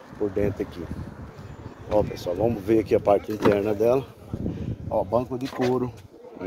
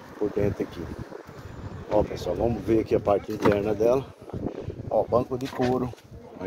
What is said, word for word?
por dentro aqui. Ó, pessoal, vamos ver aqui a parte interna dela. Ó, banco de couro.